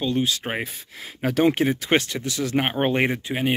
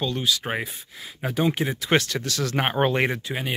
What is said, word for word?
purple loosestrife. Now don't get it twisted. This is not related to any